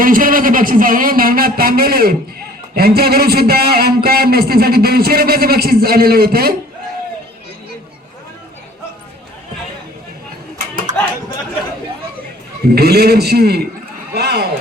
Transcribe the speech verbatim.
दोनशे रुपयाचं बक्षीस आहे नवनाथ तांबेले यांच्याकडून सुद्धा ओंकार नेस्तीसाठी दोनशे रुपयाचं बक्षीस आलेलं होतं. गेल्या वर्षी